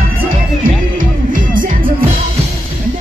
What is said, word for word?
(no speech)